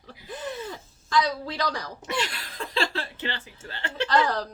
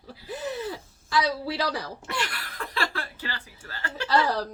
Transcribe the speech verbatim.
I, we don't know. Cannot speak to that. um,